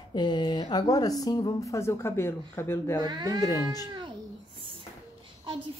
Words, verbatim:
É, agora sim, vamos fazer o cabelo. O cabelo dela é bem grande. É difícil.